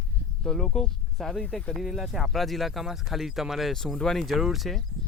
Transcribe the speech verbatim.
તો લોકો સારી રીતે કરી રહેલા છે. આપણા જ ઇલાકામાં ખાલી તમારે શોધવાની જરૂર છે.